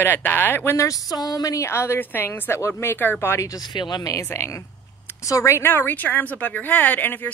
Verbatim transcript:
at that when there's so many other things that would make our body just feel amazing. So right now, reach your arms above your head, and if you're